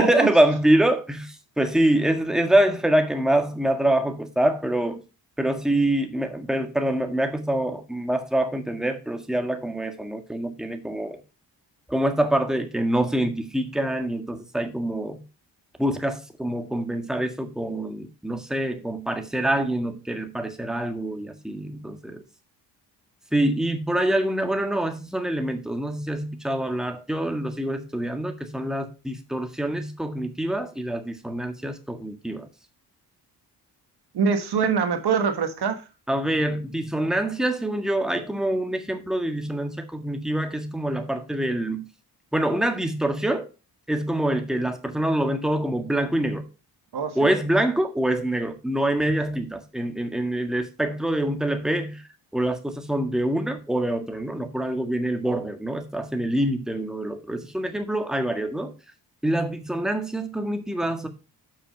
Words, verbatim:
vampiro, pues sí, es, es la esfera que más me ha trabajo costar, pero, pero sí, me- per- perdón, me, me ha costado más trabajo entender, pero sí habla como eso, ¿no? Que uno tiene como, como esta parte de que no se identifican y entonces hay como, buscas como compensar eso con, no sé, con parecer a alguien o querer parecer algo y así, entonces... Sí, y por ahí alguna, bueno, no, esos son elementos, no sé si has escuchado hablar, yo lo sigo estudiando, que son las distorsiones cognitivas y las disonancias cognitivas. Me suena, ¿me puedes refrescar? A ver, disonancia, según yo, hay como un ejemplo de disonancia cognitiva que es como la parte del, bueno, una distorsión es como el que las personas lo ven todo como blanco y negro. Oh, sí. O es blanco o es negro, no hay medias tintas. En, en, en el espectro de un T L P o las cosas son de una o de otro, ¿no? No por algo viene el border, ¿no? Estás en el límite del uno del otro. Ese es un ejemplo, hay varios, ¿no? Y las disonancias cognitivas